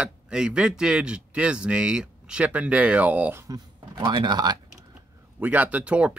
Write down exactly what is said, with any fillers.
a vintage Disney Chip and Dale. Why not? We got the torpedo.